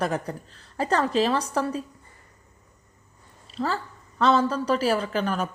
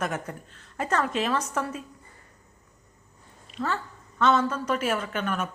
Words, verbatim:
మెత్తగత్తని. అయితే ఆమెకి ఏమొస్తుంది? ఆ వంతంతో ఎవరికైనా